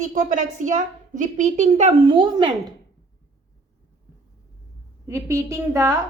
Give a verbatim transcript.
Equipraxia, repeating the movement. Repeating the